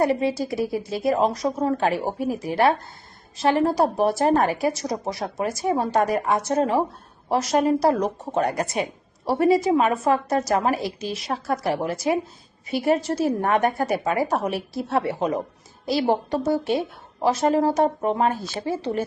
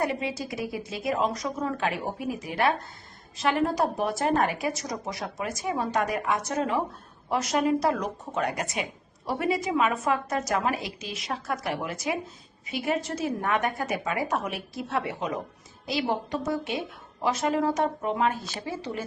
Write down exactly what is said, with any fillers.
Celebrity cricket লিগের অংশগ্রহণকারী অভিনেত্রীরা শালীনতা বজায় না রেখে ছোট পোশাক পরেছে এবং তাদের আচরণেও অশালীনতা লক্ষ্য করা গেছে। অভিনেত্রী মারুফা আক্তার জামান একটি সাক্ষাৎকারে বলেছেন, ফিগার যদি না দেখাতে পারে তাহলে কিভাবে হলো। এই বক্তব্যকে অশালীনতার প্রমাণ হিসেবে তুলে